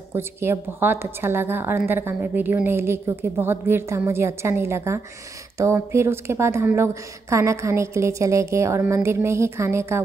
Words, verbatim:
कुछ किया, बहुत अच्छा लगा। और अंदर का मैं वीडियो नहीं ली क्योंकि बहुत भीड़ था, मुझे अच्छा नहीं लगा। तो फिर उसके बाद हम लोग खाना खाने के लिए चले गए और मंदिर में ही खाने का